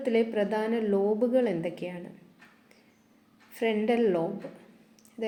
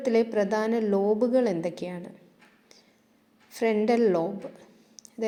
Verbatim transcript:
ത്തിലെ പ്രധാന ലോബുകൾ എന്തൊക്കെയാണ്? Frontal lobe,